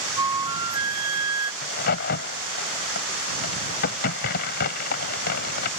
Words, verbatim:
(no speech)